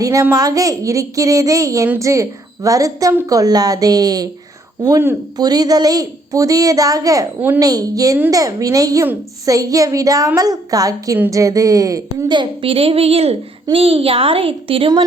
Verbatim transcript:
கடினமாக இருக்கிறதே என்று வருத்தம் கொள்ளாதே. உன் புரிதலை புதியதாக உன்னை எந்த வினையும் செய்ய விடாமல் காக்கின்றது. இந்த பிறவியில் நீ யாரை திருமணம்